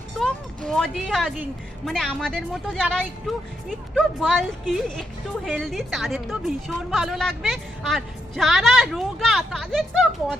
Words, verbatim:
একদম body hugging, মানে আমাদের মতো যারা একটু একটু বাল্কি একটু হেলদি তাদের তো ভীষণ ভালো লাগবে, আর যারা রোগা তাদের তো